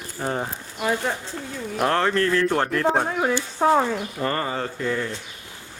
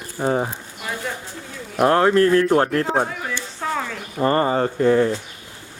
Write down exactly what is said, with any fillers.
เอออ๋อมีมีตรวจมีตรวจอยู่ในซองนี่อ๋อโอเค